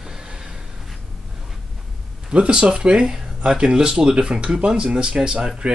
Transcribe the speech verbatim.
With the software, I can list all the different coupons. In this case, I've created